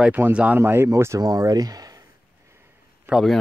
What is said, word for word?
Ripe ones on them. I ate most of them already. Probably gonna